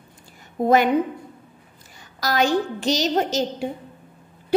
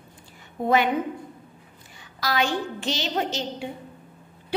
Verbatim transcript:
When I gave it